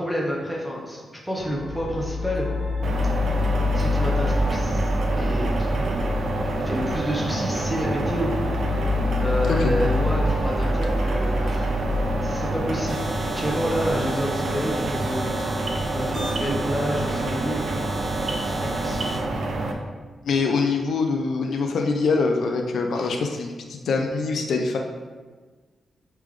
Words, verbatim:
problème. Après, enfin, je pense que le point principal, ce qui m'intéresse le plus et qui fait le plus de soucis, c'est la météo. Euh, okay. la, moi, qui parle d'un club, c'est pas possible. Actuellement, là, je vais un petit peu, je vais plage, mais au niveau, de, au niveau familial, avec, bah, je sais pas si t'as une petite amie ou si t'as une femme.